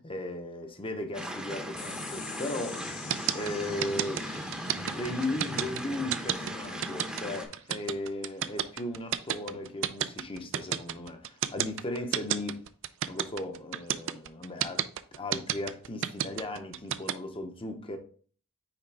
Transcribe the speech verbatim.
eh, si vede che ha studiato tutto, però eh, dei lui cioè, è, è più un attore che un musicista, secondo me, a differenza di, non lo so, eh, vabbè, altri artisti italiani tipo, non lo so, Zuccher